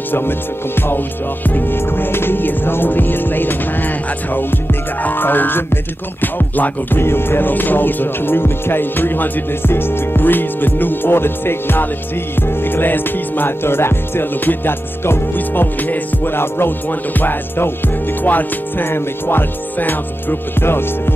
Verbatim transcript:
Summon to composure. Creativity is only a state of mind. I told you, nigga, I told you, mental composure. Like a real ghetto soldier, communicating three hundred sixty degrees with new order technology. The glass piece, my third eye, tell it without the scope. We smoking heads, what I wrote, wonder why it's dope. The quality time and quality sounds of good production.